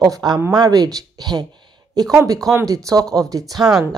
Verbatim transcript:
of her marriage, e come become the talk of the town.